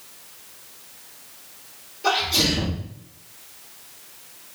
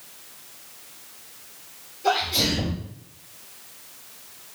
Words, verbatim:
But